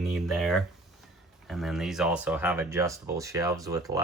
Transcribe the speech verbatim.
need there. And then these also have adjustable shelves with